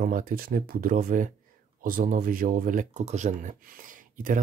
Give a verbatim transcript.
aromatyczny, pudrowy, ozonowy, ziołowy, lekko korzenny. I teraz